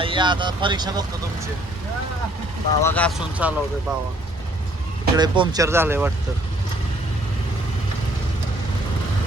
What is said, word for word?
या आता परीक्षा बघतो तुमची. बाबा घासून चालवतोय बाबा. इकडे पंक्चर झालंय वाटतं.